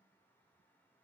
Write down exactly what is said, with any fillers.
(no speech)